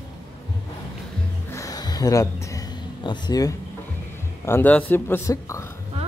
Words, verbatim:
Espérate. Así ve. Anda así pues seco.